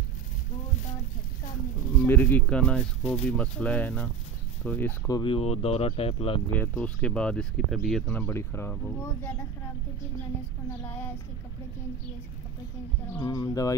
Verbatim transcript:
मिर्गी का ना इसको भी मसला है ना, तो इसको भी वो दौरा टाइप लग गया, तो उसके बाद इसकी तबीयत ना बड़ी ख़राब हो, बहुत ज़्यादा ख़राब थी। फिर मैंने इसको नहलाया, इसके कपड़े चेंज किए, इसके कपड़े चेंज करवा दवाई